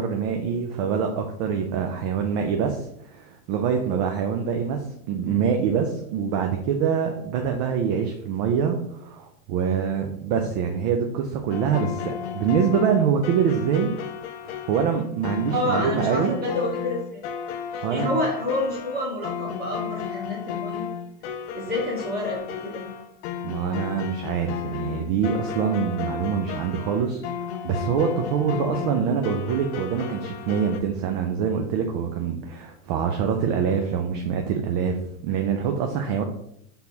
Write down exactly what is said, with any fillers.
مائي فبدأ أكتر يبقى حيوان مائي بس، لغاية ما بقى حيوان مائي بس مائي بس وبعد كده بدأ بقى يعيش في المية وبس. يعني هي دي القصة كلها. بس بالنسبة بقى ان هو كبر ازاي، هو انا ما عنديش اه انا معلومة مش عارفه قوي. بجد هو كبر ازاي. هو يعني هو انا هو مش هو ملقب بأكبر حيوانات المية؟ ازاي كان صغير قوي كده؟ ما انا مش عارف، يعني دي اصلا معلومة مش عندي خالص. بس هو التطور ده اصلا اللي انا بقوله لك هو ده ما كانش في مية ميتين سنة. انا زي ما قلت لك هو كان في عشرات الالاف لو مش مئات الالاف، لان الحوت اصلا حيوان